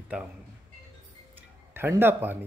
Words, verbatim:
पीता हूँ। ठंडा पानी